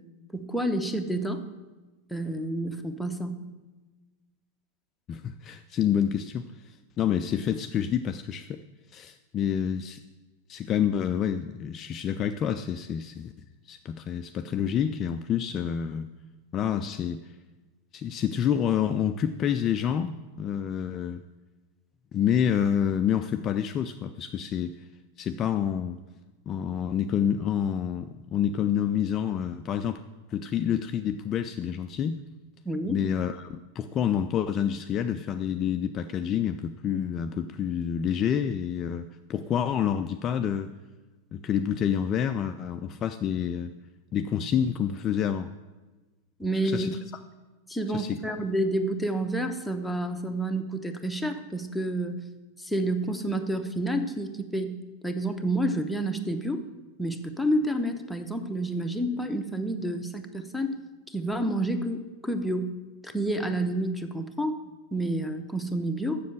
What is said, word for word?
Pourquoi les chefs d'État euh, ne font pas ça? C'est une bonne question. Non, mais c'est fait ce que je dis, pas ce que je fais. Mais euh, c'est quand même, euh, ouais, je suis, je suis d'accord avec toi. C'est c'est c'est c'est pas très c'est pas très logique et en plus, euh, voilà, c'est c'est c'est toujours euh, on culpabilise les gens, euh, mais euh, mais on fait pas les choses quoi, parce que c'est c'est pas en en, économ- en, en économisant, euh, par exemple, le tri le tri des poubelles, c'est bien gentil. Oui. Mais euh, pourquoi on ne demande pas aux industriels de faire des, des, des packaging un peu plus, un peu plus légers et euh, pourquoi on leur dit pas de, que les bouteilles en verre, euh, on fasse des, des consignes comme on faisait avant. Ça, Mais c'est très simple. s'ils Ça, vont c'est faire des, des bouteilles en verre, ça va, ça va nous coûter très cher parce que c'est le consommateur final qui, qui paye. Par exemple, moi, je veux bien acheter bio, mais je peux pas me permettre. Par exemple, j'imagine pas une famille de cinq personnes qui va manger que, que bio. Trier à la limite, je comprends, mais euh, consommer bio,